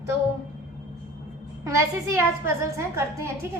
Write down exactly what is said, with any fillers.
तो वैसे से आज पजल्स हैं, करते हैं, ठीक है।